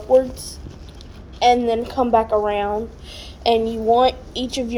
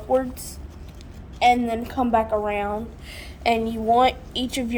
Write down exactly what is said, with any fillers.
upwards and then come back around. And you want each of your